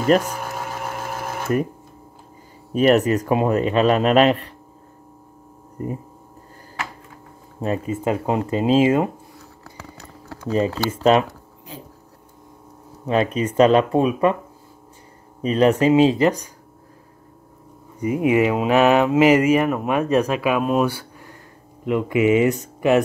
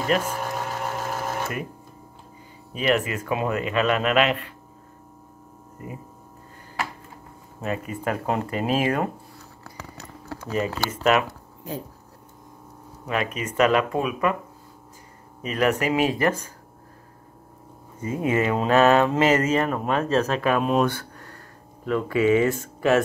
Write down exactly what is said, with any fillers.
¿Ya? ¿Sí? Y así es como deja la naranja. ¿Sí? Aquí está el contenido. Y aquí está, aquí está la pulpa y las semillas. ¿Sí? Y de una media nomás ya sacamos lo que es casi